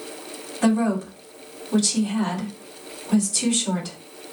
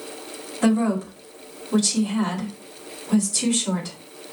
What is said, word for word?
The rope, which he had, was too short,